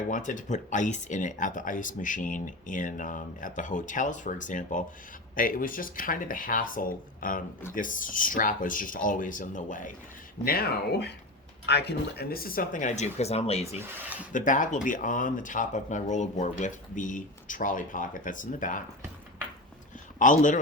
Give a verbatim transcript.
I wanted to put ice in it at the ice machine in um, at the hotels, for example. It was just kind of a hassle. Um, this strap was just always in the way. Now, I can, and this is something I do because I'm lazy, the bag will be on the top of my rollerboard with the trolley pocket that's in the back. I'll literally